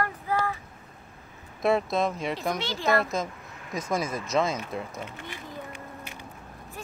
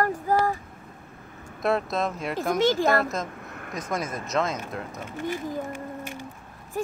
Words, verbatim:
Where's the turtle? Here it's comes medium. The turtle. This one is a giant turtle. Medium.